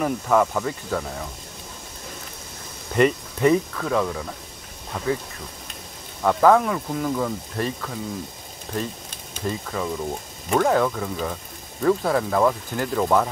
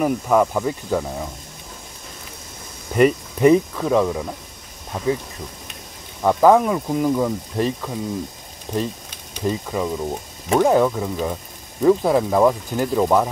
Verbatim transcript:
다 바베큐잖아요. 베, 베이크라 그러나? 바베큐. 아, 빵을 굽는 건 베이컨, 베이, 베이크라 그러고. 몰라요, 그런 거. 외국 사람이 나와서 지네들하고 말하고